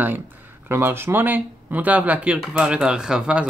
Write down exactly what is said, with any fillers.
כלומר שמונה, מוטב להכיר כבר את ההרחבה הזאת.